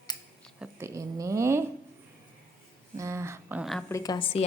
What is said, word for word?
seperti ini. Nah, pengaplikasian